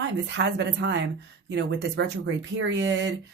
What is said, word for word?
This has been a time, you know, with this retrograde period,